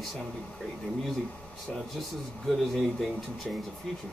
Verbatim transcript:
It sounded great. Their music sounds just as good as anything two Chainz or Future.